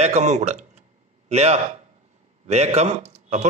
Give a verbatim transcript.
வேகமும் கூட இல்லையா? வேகம் அப்புறம்